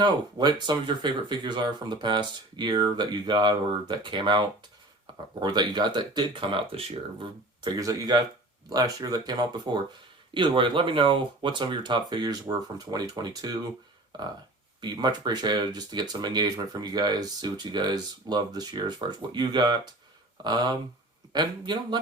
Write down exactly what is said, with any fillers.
know what some of your favorite figures are from the past year that you got or that came out, uh, or that you got that did come out this year, or figures that you got last year that came out before. Either way, let me know what some of your top figures were from twenty twenty-two. Uh, be much appreciated just to get some engagement from you guys, see what you guys loved this year as far as what you got. Um, and, you know, let